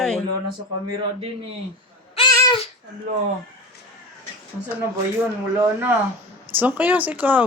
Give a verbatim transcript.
Wala na sa camera din eh. Ano? Nasaan na ba yun? Wala na. Saan kaya si Kaw?